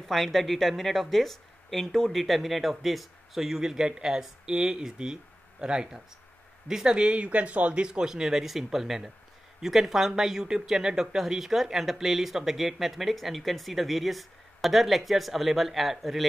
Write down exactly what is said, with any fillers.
find the determinant of this into determinant of this. So you will get as A is the right answer. This is the way you can solve this question in a very simple manner. You can find my YouTube channel Doctor Harish Garg and the playlist of the GATE Mathematics, and you can see the various other lectures available at related